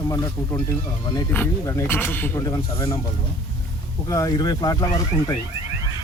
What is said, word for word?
Number two twenty one eighty three one eighty two two twenty one survey నెంబర్లో ఒక ఇరవై ఫ్లాట్ల వరకు ఉంటాయి.